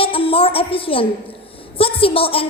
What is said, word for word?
and more efficient, flexible and